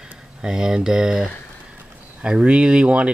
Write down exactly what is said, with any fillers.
and uh, I really wanted